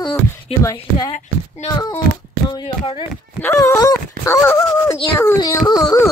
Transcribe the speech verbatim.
You like that? No. Want me to do it harder? No. Oh, yeah, yeah.